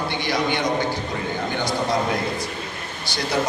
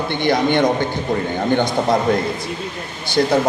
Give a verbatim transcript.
থেকে আমি আর অপেক্ষা করি নাই, আমি রাস্তা পার হয়ে গেছি। সে তার